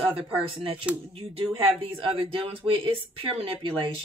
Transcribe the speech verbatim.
other person that you, you do have these other dealings with. It's pure manipulation.